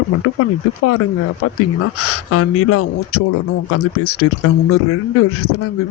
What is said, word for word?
மட்டும் பண்ணிட்டு பாருங்கள். பார்த்தீங்கன்னா நிலாவும் சோழனும் உட்காந்து பேசிகிட்டு இருக்காங்க. இன்னும் ரெண்டு வருஷத்தில் இந்த